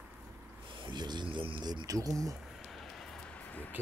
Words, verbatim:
Wir sind an dem Turm.